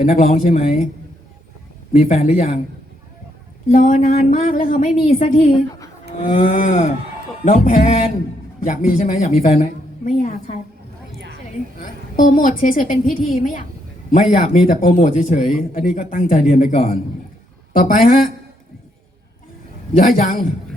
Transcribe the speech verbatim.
เป็นนักร้องใช่ไหมมีแฟนหรือยังรอนานมากแล้วค่ะไม่มีสักทีเออน้องแพนอยากมีใช่ไหมอยากมีแฟนไหมไม่อยากค่ะโปรโมทเฉยๆเป็นพิธีไม่อยากไม่อยากมีแต่โปรโมทเฉยๆอันนี้ก็ตั้งใจเรียนไปก่อนต่อไปฮะย้ายยัง